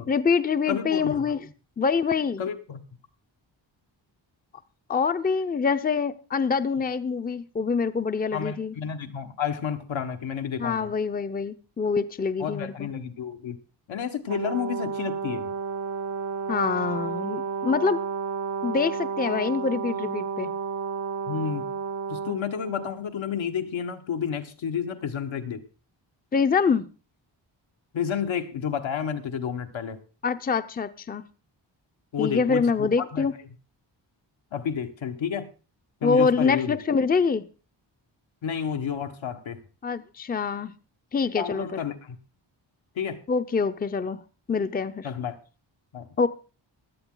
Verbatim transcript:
Repeat repeat कभी पे ये पूर्ण। मूवीज, वही वही। कभी पूर्ण। और भी जैसे अंधाधुन है एक मूवी, वो भी मेरे को बढ़िया हाँ लगी मैं थी। मैंने देखा हूँ आयुष्मान खुराना की, मैंने भी देखा हूँ हाँ वो। वही वही वही, वो भी अच्छी लगी बहुत थी मेरे को। बेहतरीन लगी थी वो भी। मैंने ऐसे थ्रिलर मूवीज अच्छी लगती है। हाँ मतलब देख सकते हैं भाई इनको रिपीट रिपीट पे। हम्म। तो तू मैं तो बताऊंगा, तूने भी नहीं देखी है ना, तो अभी नेक्स्ट सीरीज ना प्रिजन ब्रेक देख। प्रिज्म। प्रिजन ब्रेक जो बताया मैंने तुझे दो मिनट पहले, अच्छा अच्छा अच्छा। वो ठीक है देख, वो फिर मैं वो बहुत देखती हूँ। बेहतरीन। अभी देख चल, ठीक है, फिर वो मुझे उसका रिव्यू दे। नेटफ्लिक्स पे मिल जाएगी? नहीं, वो जियो हॉटस्टार पे अच्छा ठीक है चलो डाउनलोड कर फिर। लेना। ठीक है। ओके ओके चलो, मिलते हैं फिर। चल बाय। बाय। ओ